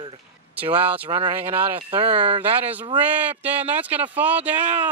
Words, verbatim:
Two outs, runner hanging out at third. That is ripped, and that's going to fall down.